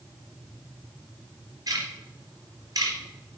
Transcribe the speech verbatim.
(no speech)